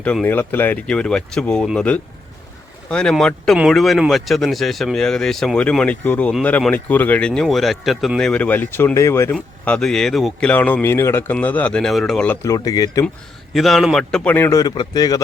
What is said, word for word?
ഏറ്റവും നീളത്തിലായിരിക്കും ഇവർ വച്ചു പോകുന്നത്. അങ്ങനെ മട്ട് മുഴുവനും വച്ചതിന് ശേഷം ഏകദേശം ഒരു മണിക്കൂർ ഒന്നര മണിക്കൂർ കഴിഞ്ഞ് ഒരറ്റത്തുനിന്ന് ഇവർ വലിച്ചുകൊണ്ടേ വരും. അത് ഏത് ഹുക്കിലാണോ മീൻ കിടക്കുന്നത് അതിനെ അവരുടെ വള്ളത്തിലോട്ട് കയറ്റും. ഇതാണ് മട്ടുപണിയുടെ ഒരു പ്രത്യേകത.